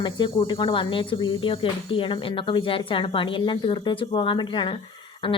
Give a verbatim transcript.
അമ്മച്ചിയെ കൂട്ടിക്കൊണ്ട് വന്നേച്ച് വീഡിയോ ഒക്കെ എഡിറ്റ് ചെയ്യണം എന്നൊക്കെ വിചാരിച്ചാണ് പണിയെല്ലാം തീർത്തേച്ച് പോകാൻ വേണ്ടിയിട്ടാണ് അങ്ങനെ